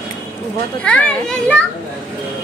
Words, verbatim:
बहुत अच्छा है।